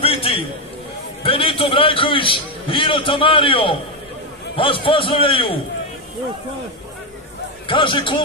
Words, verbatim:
biti Benito Brajković i Iro Tamario vas pozdravljaju. Kaže klub